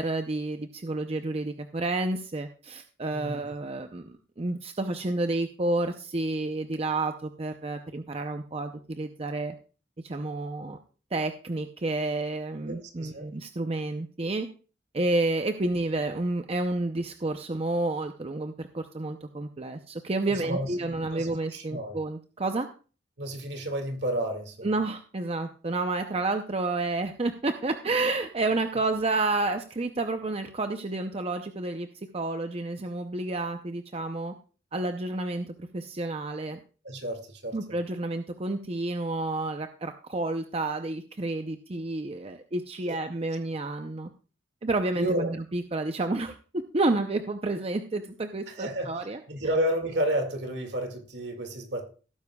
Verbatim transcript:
di di psicologia giuridica forense, Mh. uhm, mhmm, sto facendo dei corsi di lato per per imparare un po' ad utilizzare, diciamo, tecniche, Sì, mhmm, sì, sì. mhmm, strumenti, e e quindi beh, un è un discorso molto lungo, un percorso molto complesso che Insomma non ovviamente io si non non si avevo messo finisce in mai. cont cosa? Non si finisce mai di imparare No, insomma. esatto. No, ma è tra l'altro è è una cosa scritta proprio nel codice deontologico degli psicologi, noi siamo obbligati, diciamo, all'aggiornamento professionale. Eh certo, Proprio certo. aggiornamento continuo, ra raccolta dei crediti, ehm, Sì, ECM sì. ogni anno. E però ovviamente quando Io ero piccola, diciamo, non avevo presente tutta questa storia. E ti l'avevano mica detto che dovevi fare tutti questi sba